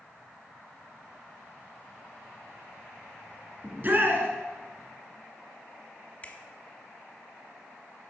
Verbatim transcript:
Good.